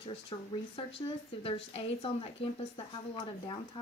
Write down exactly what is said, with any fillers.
to research this. There's aides on that campus that have a lot of downtime